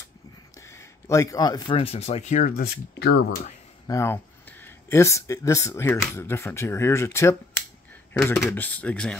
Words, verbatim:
like, uh, for instance, like here, this Gerber. Now, it's, this, here's the difference here. Here's a tip. Here's a good example.